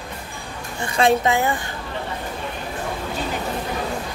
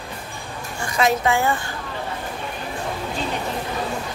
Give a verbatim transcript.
Kakain tayo.